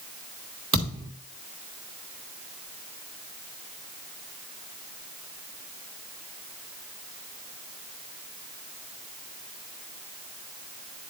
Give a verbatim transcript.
(no speech)